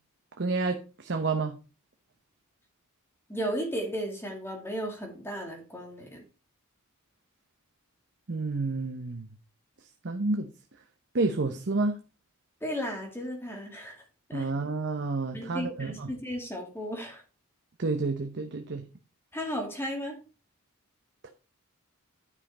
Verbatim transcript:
跟 A I 相关吗？有一点点相关，没有很大的关联。嗯，三个字，贝索斯吗？对啦，就是他，啊，曾他的经的世啊，界首富。对对对对对对，他好猜吗？